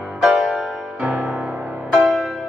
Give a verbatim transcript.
(no speech)